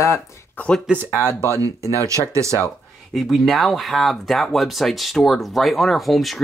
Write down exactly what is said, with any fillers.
that, click this add button, and now check this out. We now have that website stored right on our home screen.